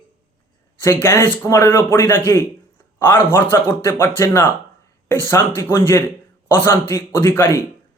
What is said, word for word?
সেই জ্ঞানেশ কুমারের ওপরই নাকি আর ভরসা করতে পারছেন না এই শান্তিকুঞ্জের অশান্তি অধিকারী।